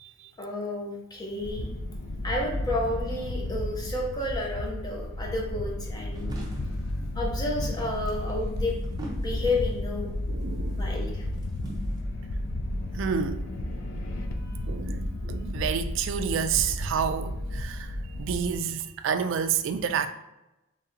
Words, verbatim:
Okay. I would probably uh, circle around the other birds and observe uh, how they behave in the wild. Very curious how these animals interact